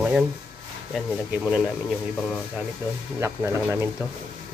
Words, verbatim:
Ngayon, yan, nilagay muna namin yung ibang mga gamit doon. Lock na lang namin to.